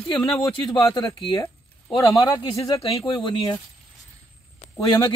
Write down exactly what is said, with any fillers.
कि हमने वो चीज़ बात रखी है और हमारा किसी से कहीं कोई वो नहीं है, कोई हमें